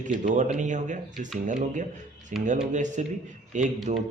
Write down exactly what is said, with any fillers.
देखिए दो बटन ये हो गया, इससे सिंगल हो गया, सिंगल हो गया, इससे भी एक दो